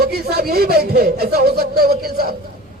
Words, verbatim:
वकील साहब यही बैठे, ऐसा हो सकता है वकील साहब?